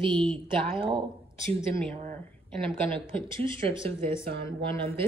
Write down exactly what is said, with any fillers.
the dial to the mirror. And I'm gonna put two strips of this on, one on this